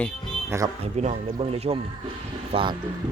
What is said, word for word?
นะครับให้พี่น้องได้เบิ่งได้ชมฝาก